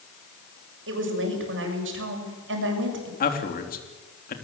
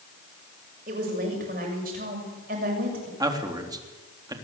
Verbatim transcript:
It was late when I reached home, and I went Afterwards,